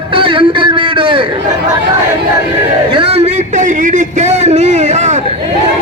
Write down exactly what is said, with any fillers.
எங்கள் வீடு என் வீட்டை இடிக்க நீ யார்?